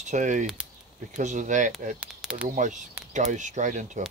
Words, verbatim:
to, because of that, it, it almost goes straight into a